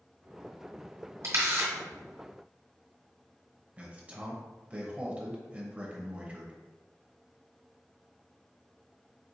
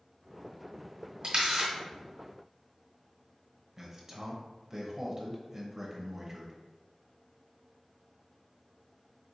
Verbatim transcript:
At the top, they halted and reconnoitered.